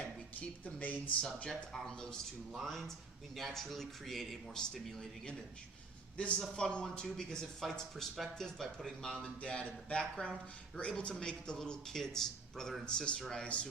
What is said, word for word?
we keep the main subject on those two lines, we naturally create a more stimulating image. This is a fun one too because it fights perspective by putting mom and dad in the background. You're able to make the little kids, brother and sister, I assume,